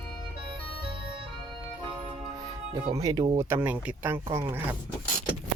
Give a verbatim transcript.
เดี๋ยวผมให้ดูตำแหน่งติดตั้งกล้องนะครับ